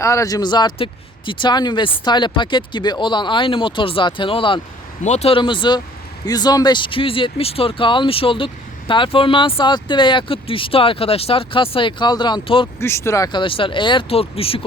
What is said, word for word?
aracımız artık Titanium ve Style paket gibi olan, aynı motor zaten olan motorumuzu yüz on beş iki yüz yetmiş torka almış olduk. Performans arttı ve yakıt düştü arkadaşlar. Kasayı kaldıran tork güçtür arkadaşlar. Eğer tork düşük